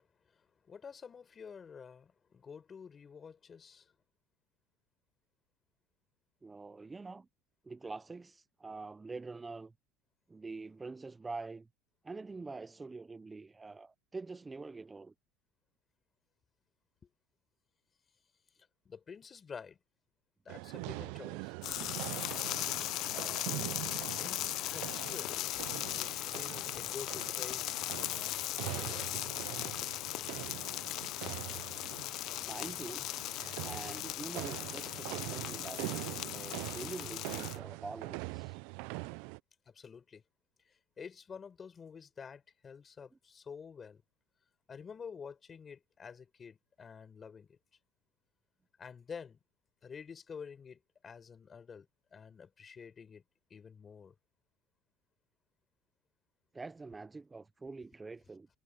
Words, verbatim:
What are some of your uh, go-to rewatches? Well, you know, the classics, uh, Blade Runner, The Princess Bride, anything by Studio Ghibli, uh, they just never get old. The Princess Bride. That's a great choice. Incomparable is still a go-to phrase for me. Mine too. And the humor is just perfectly balanced. A genuinely good uh, balance. Absolutely. It's one of those movies that holds up so well. I remember watching it as a kid and loving it, and then rediscovering it as an adult and appreciating it even more. That's the magic of truly great film.